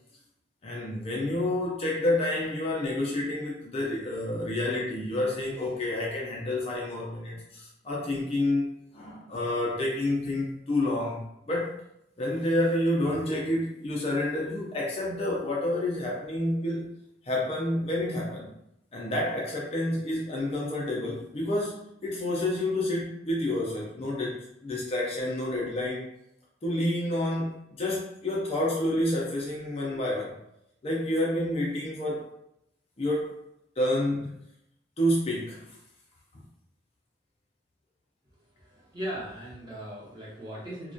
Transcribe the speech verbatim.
And when you check the time, you are negotiating with the re- uh, reality. You are saying, okay, I can handle five more minutes, or thinking, uh, taking things too long. But when there you don't check it, you surrender. You accept the whatever is happening will happen when it happens, and that acceptance is uncomfortable because it forces you to sit with yourself. No di- distraction, no deadline, to lean on, just your thoughts slowly surfacing one by one, like you have been waiting for your turn to speak. Yeah, and uh, like what is interesting